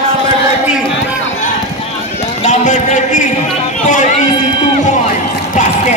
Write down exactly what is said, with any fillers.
Number thirteen. Number thirteen. For easy two points. Basket.